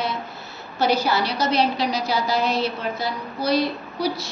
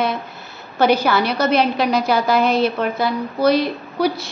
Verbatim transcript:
है, परेशानियों का भी एंड करना चाहता है ये पर्सन। कोई कुछ